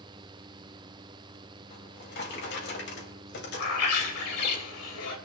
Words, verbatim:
(no speech)